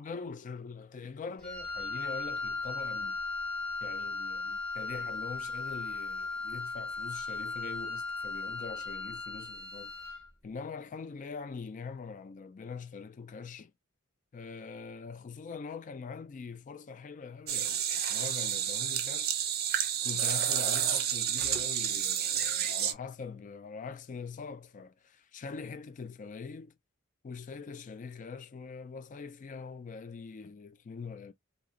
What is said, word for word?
جوش الإيجار ده خليني أقول لك للطبقة ال- يعني ال- الكادحة اللي هو مش قادر ي- يدفع فلوس الشريف جايبه قسط فبيأجر عشان يجيب فلوس الإيجار. إنما الحمد لله يعني نعمة من عند ربنا اشتريته كاش. آه، خصوصا إن هو كان عندي فرصة حلوة أوي يعني معظم اللي اداهوني كاش كنت هاخد عليه خصم كبير أوي، آه، على حسب على عكس الاقساط، فشال لي حتة الفوايد واشتريت الشاليه كاش وبصيف فيها اهو بقالي اتنين